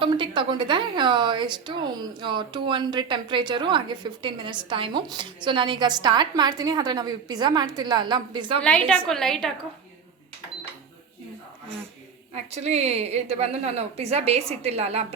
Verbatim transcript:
Automatic ತೊಗೊಂಡಿದೆ. ಎಷ್ಟು two hundred temperature, ಹಾಗೆ fifteen minutes time. So ನಾನೀಗ ಸ್ಟಾರ್ಟ್ ಮಾಡ್ತೀನಿ. ಆದರೆ ನಾವು ಪಿಜ್ಜಾ ಮಾಡ್ತಿಲ್ಲ ಅಲ್ಲ, ಪಿಜ್ಜಾ ಲೈಟ್ ಹಾಕು ಲೈಟ್ ಹಾಕು ಆ್ಯಕ್ಚುಲಿ ಇದು ಬಂದು ನಾನು ಪಿಜ್ಜಾ ಬೇಸ್ ಇಟ್ಟಿಲ್ಲ ಅಲ್ಲ,